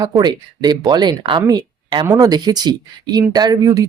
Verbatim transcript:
করে দেব বলেন, আমি এমনও দেখেছি ইন্টারভিউ দিতে